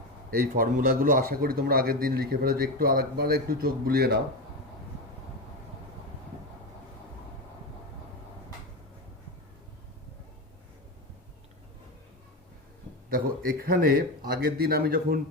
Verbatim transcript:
এই ফর্মুলাগুলো আশা করি তোমরা আগের দিন লিখে ফেলেছো, একটু আরেকবার একটু চোখ বুলিয়ে নাও। দেখো এখানে আগের দিন আমি যখন